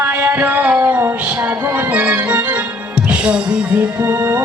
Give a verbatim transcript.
মায়ার সাগরে সবই যে